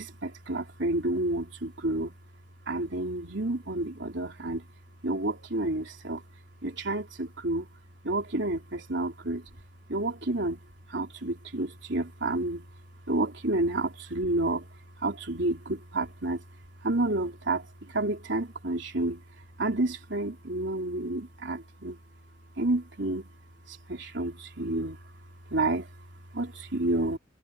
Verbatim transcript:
this particular friend don't want to grow, and then you on the other hand, you're working on yourself, you're trying to grow, you're working on your personal growth, you're working on how to be close to your family, you're working on how to love, how to be a good partners, and all of that. It can be time consuming, and this friend is not really adding anything special to your life or to your